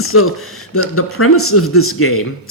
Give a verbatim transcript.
So the, the premise of this game,